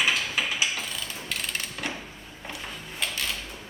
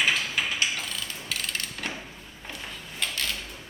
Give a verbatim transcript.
(no speech)